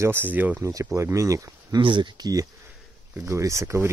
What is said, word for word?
Взялся сделать мне теплообменник ни за какие, как говорится, коврики.